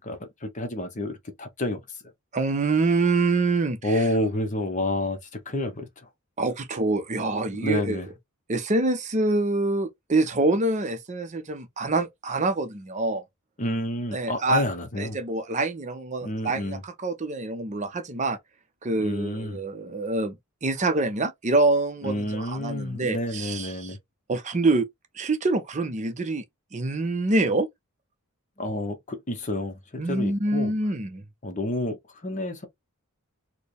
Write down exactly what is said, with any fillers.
그러니까 "절대 하지 마세요." 이렇게 답장이 왔어요. 음. 어 그래서 와 진짜 큰일 날 뻔했죠. 아 그쵸. 야 이게 네네. SNS 이제 저는 SNS를 좀 안 한 안 하거든요. 음. 네. 아 아예 아 안 이제 하세요? 뭐 라인 이런 거는 라인이나 음음. 카카오톡이나 이런 건 물론 하지만 음. 그 인스타그램이나 이런 거는 좀 안 음. 하는데 네네네네. 어 근데 실제로 그런 일들이 있네요? 어 그 있어요. 실제로 있고 음. 어 너무 흔해서